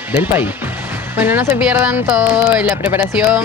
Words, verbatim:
del país. Bueno, no se pierdan toda la preparación